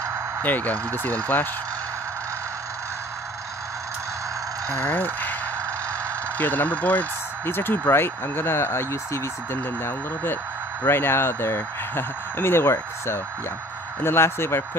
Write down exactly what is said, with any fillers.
There you go. You can see them flash. Alright. Here are the number boards. These are too bright. I'm gonna uh, use C Vs to dim them down a little bit. But right now, they're... I mean, they work. So, yeah. And then lastly, if I put